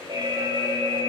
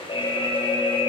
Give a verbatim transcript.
(no speech)